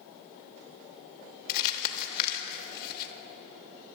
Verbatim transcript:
(no speech)